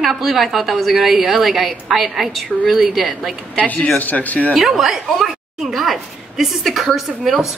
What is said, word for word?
I cannot believe I thought that was a good idea. Like I, I, I truly did. Like that's just. Did she just text you that? You know what? Oh my God! This is the curse of middle school.